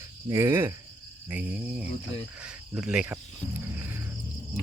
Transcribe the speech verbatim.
เออนี่หลุดเลยหลุดเลยครับ